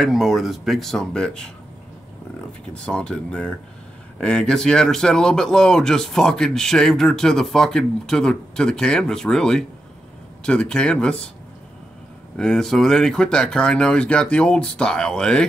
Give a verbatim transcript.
mower, this big sumbitch. I don't know if you can saunt it in there. And I guess he had her set a little bit low, just fucking shaved her to the fucking to the to the canvas, really. To the canvas. And so then he quit that kind, now he's got the old style, eh?